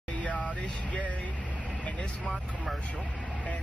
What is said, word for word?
Hey y'all, this Ye, and it's my commercial. And